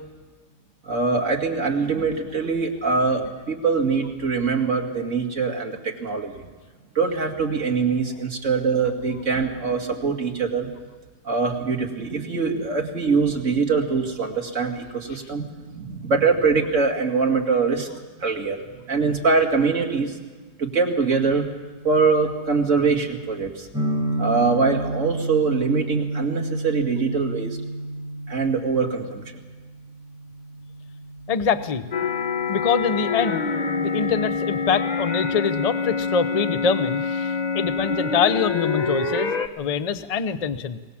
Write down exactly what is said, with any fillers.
Uh, I think ultimately uh, people need to remember the nature and the technology don't have to be enemies. Instead, uh, they can uh, support each other uh, beautifully. If you if we use digital tools to understand ecosystem, better predict uh, environmental risk earlier, and inspire communities to come together for uh, conservation projects, uh, while also limiting unnecessary digital waste and overconsumption. Exactly. Because in the end, the internet's impact on nature is not fixed or predetermined. It depends entirely on human choices, awareness, and intention.